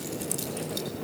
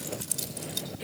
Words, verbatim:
(no speech)